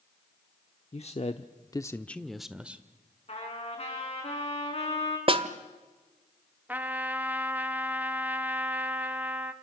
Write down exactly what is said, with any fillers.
You said disingenuousness.